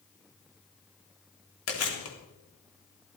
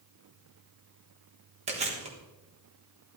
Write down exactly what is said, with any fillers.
(no speech)